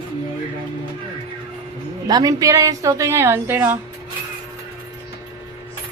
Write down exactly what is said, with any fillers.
Daming pira yung Totoy ngayon, tino.